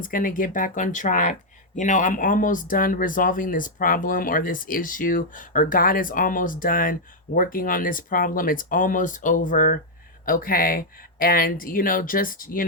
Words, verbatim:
It's going to get back on track. You know, I'm almost done resolving this problem or this issue, or God is almost done working on this problem. It's almost over. Okay. And, you know, just, you know,